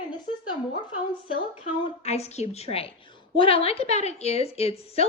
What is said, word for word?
And this is the Morphone silicone ice cube tray. What I like about it is it's silicone.